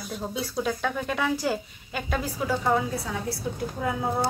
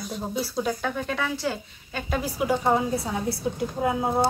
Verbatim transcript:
দেখো বিস্কুট একটা প্যাকেট আনছে, একটা বিস্কুটও খাওয়ান গেছে না, বিস্কুটটি পুরা নরম।